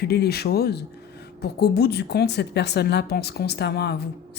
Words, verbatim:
les choses pour qu'au bout du compte, cette personne-là pense constamment à vous.